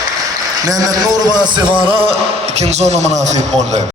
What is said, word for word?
Mehmet Nurban Sivara ikinci ona münasip oldu.